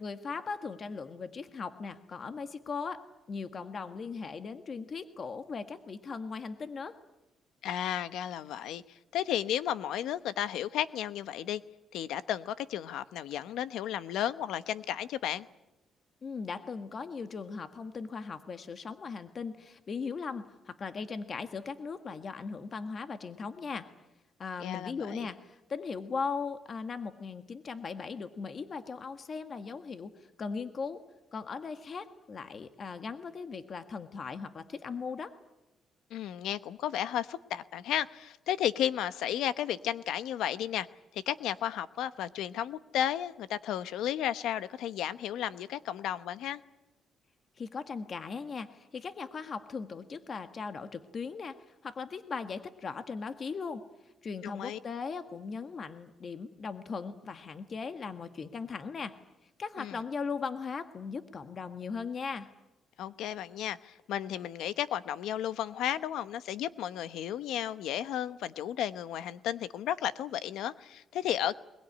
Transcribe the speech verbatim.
Người Pháp á, thường tranh luận về triết học nè, còn ở Mexico á, nhiều cộng đồng liên hệ đến truyền thuyết cổ về các vị thần ngoài hành tinh nữa. À, ra là vậy. Thế thì nếu mà mỗi nước người ta hiểu khác nhau như vậy đi, thì đã từng có cái trường hợp nào dẫn đến hiểu lầm lớn hoặc là tranh cãi chưa bạn? Ừm, đã từng có nhiều trường hợp thông tin khoa học về sự sống ngoài hành tinh bị hiểu lầm hoặc là gây tranh cãi giữa các nước là do ảnh hưởng văn hóa và truyền thống nha. À, Ra mình là ví dụ vậy. nè, tín hiệu wow à, năm một nghìn chín trăm bảy mươi bảy được Mỹ và châu Âu xem là dấu hiệu cần nghiên cứu, còn ở nơi khác lại à, gắn với cái việc là thần thoại hoặc là thuyết âm mưu đó. Ừm, nghe cũng có vẻ hơi phức tạp bạn ha. Thế thì khi mà xảy ra cái việc tranh cãi như vậy đi nè, thì các nhà khoa học á, và truyền thống quốc tế á, người ta thường xử lý ra sao để có thể giảm hiểu lầm giữa các cộng đồng bạn ha? Khi có tranh cãi á nha, thì các nhà khoa học thường tổ chức là trao đổi trực tuyến nè, hoặc là viết bài giải thích rõ trên báo chí luôn. Truyền Đồng thông quốc ý. tế á, cũng nhấn mạnh điểm đồng thuận và hạn chế làm mọi chuyện căng thẳng nè. Các hoạt Ừm, động giao lưu văn hóa cũng giúp cộng đồng nhiều hơn nha. ok bạn nha. Mình thì mình nghĩ các hoạt động giao lưu văn hóa đúng không? Nó sẽ giúp mọi người hiểu nhau dễ hơn và chủ đề người ngoài hành tinh thì cũng rất là thú vị nữa. Thế thì ở